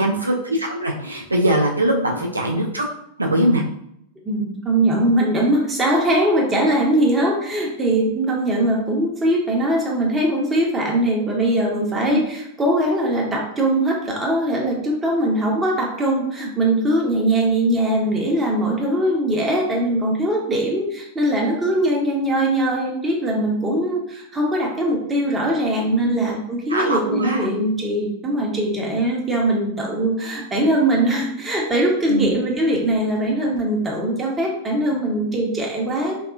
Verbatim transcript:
Em phước kỹ thuật rồi, bây giờ là cái lúc bạn phải chạy nước rút, đồng ý hông nè? Ừm, công nhận mình đã mất sáu tháng mà chả làm gì hết, thì công nhận là cũng phí, bạn nói xong mình thấy cũng phí phạm thiệt. Và bây giờ mình phải cố gắng, gọi là, tập trung hết cỡ, có thể là trước đó mình hổng có tập trung, mình cứ nhẹ nhàng, nhẹ nhàng, nghĩ là mọi thứ dễ, tại mình còn thiếu ích điểm, nên là nó cứ nhoi, nhoi, nhoi, nhoi, riết là mình cũng hông có đặt cái mục tiêu rõ ràng, nên là cũng khiến cái việc Ảo này nó quá! bị trì đúng rồi, trì trệ á, do mình tự bản thân mình phải rút kinh nghiệm về cái việc này là bản thân mình tự cho phép bản thân mình trì trệ quá.